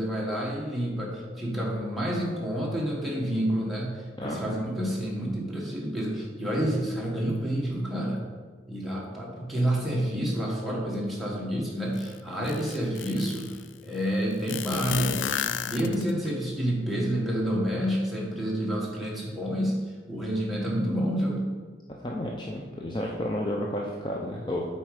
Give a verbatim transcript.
vai lá e limpa, fica mais em conta e não tem vínculo, né? Eles fazem muito assim, muita empresa de limpeza. E olha, esses caras ganham bem, viu, cara? E lá, porque lá serviço, lá fora, por exemplo, nos Estados Unidos, né? A área de serviço é bem baixa. E a empresa de serviço de limpeza, limpeza doméstica, se a empresa tiver uns clientes bons, o rendimento é muito bom, viu? Exatamente, né? Principalmente pela mão de obra qualificada, né? Ou